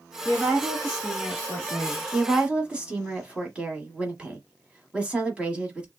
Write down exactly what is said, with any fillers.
The arrival of the steamer at Fort Garry. The arrival of the steamer at Fort Garry, Winnipeg, was celebrated with